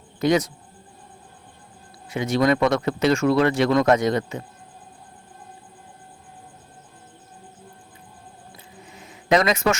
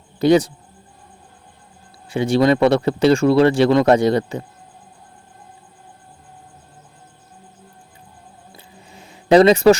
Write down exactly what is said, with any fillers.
ঠিক আছে, সেটা জীবনের পদক্ষেপ থেকে শুরু করে যে কোনো কাজের ক্ষেত্রে। দেখো নেক্সট প্রশ্ন,